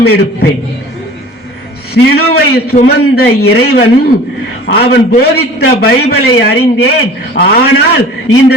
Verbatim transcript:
எடுப்பேன். சிலுவை சுமந்த இறைவன் அவன் போதித்த பைபிளை அறிந்தேன். ஆனால் இந்த